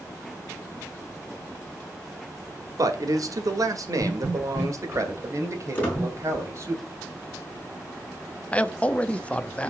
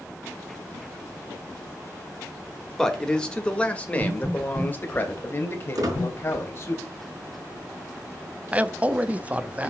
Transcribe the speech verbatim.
But it is to the last name that belongs the credit of indicating the locality suited. I have already thought of that.